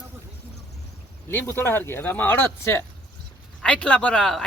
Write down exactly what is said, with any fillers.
લીંબુ થોડા હરગી. હવે આમાં અડદ છે આટલા બરા